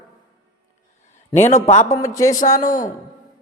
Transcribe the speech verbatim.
నేను పాపము చేశాను,